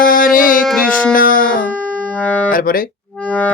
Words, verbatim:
হরে কৃষ্ণ। তারপরে